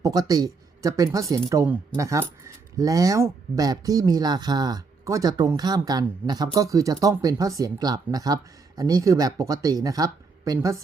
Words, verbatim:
ปกติจะเป็นพระเศียรตรงนะครับแล้วแบบที่มีราคาก็จะตรงข้ามกันนะครับก็คือจะต้องเป็นพระเศียรกลับนะครับอันนี้คือแบบปกตินะครับเป็นพระ